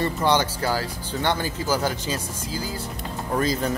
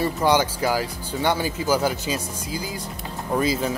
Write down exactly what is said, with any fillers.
New products, guys, so not many people have had a chance to see these or even